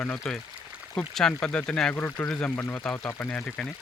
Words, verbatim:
बनवतोय. खूप छान पद्धतीने ॲग्रो टुरिझम बनवत आहोत आपण या ठिकाणी.